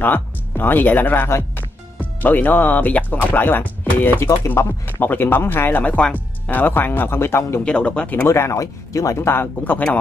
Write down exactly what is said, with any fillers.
Đó, đó như vậy là nó ra thôi. Bởi vì nó bị giặt con ốc lại các bạn. Thì chỉ có kìm bấm, một là kìm bấm, hai là máy khoan. À, máy khoan mà khoan bê tông dùng chế độ đục á, thì nó mới ra nổi, chứ mà chúng ta cũng không thể nào mà